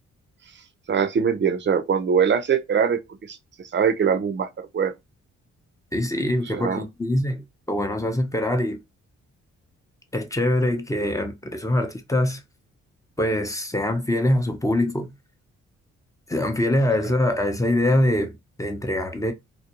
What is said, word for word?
O sea, ¿sí me entiendes? O sea, cuando él hace esperar es porque se se sabe que el álbum va a estar bueno. Sí, sí, O que por sea, ahí dicen, lo bueno se hace esperar y es chévere que esos artistas pues sean fieles a su público, sean fieles a esa, a esa idea de, de entregarle